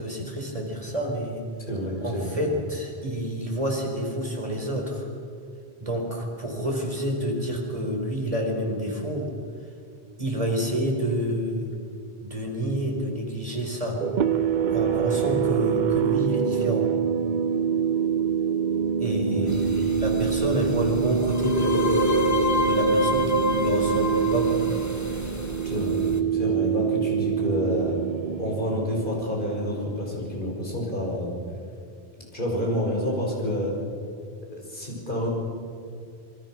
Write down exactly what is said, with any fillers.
C'est triste à dire ça, mais C'est vrai, en c'est vrai. fait, il, il voit ses défauts sur les autres. Donc, pour refuser de dire que lui, il a les mêmes défauts, il va essayer de, de nier, de négliger ça, en pensant que, que lui, il est différent. Et la personne, elle voit le bon côté de, de la personne qui lui ressemble pas beaucoup. C'est vrai, c'est vrai. Donc tu dis que euh, on voit nos défauts à travers les autres personnes qui nous ressemblent. t'as- Tu as vraiment raison parce que si tu as